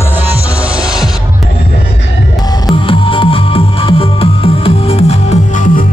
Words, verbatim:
(no speech)